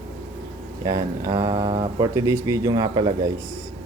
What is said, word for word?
Yan, uh, for today's video nga pala guys,